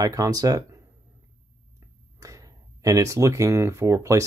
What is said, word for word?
icon set, and it's looking for places